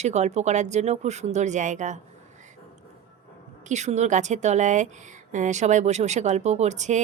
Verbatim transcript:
সে গল্প করার জন্য খুব সুন্দর জায়গা। কি সুন্দর গাছের তলায় সবাই বসে বসে গল্প করছে।